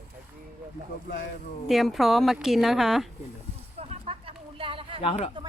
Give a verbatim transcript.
เตรียมพร้อมมากินนะคะ